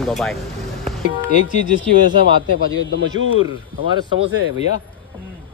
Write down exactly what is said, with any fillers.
Bye. एक चीज जिसकी वजह से हम आते हैं पाजी एकदम मशहूर हमारे समोसे भैया।